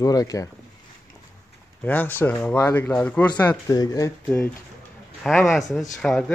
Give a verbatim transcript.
Zo'r ekan. Yaxshi, avvaliklari ko'rsatdik, aytdik. Hammasini chiqardik.